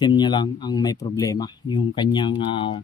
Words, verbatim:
system niya lang ang may problema, yung kanyang uh,